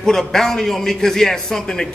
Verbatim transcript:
put a bounty on me because he has something to